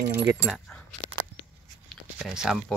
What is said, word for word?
yung gitna. Okay, sample.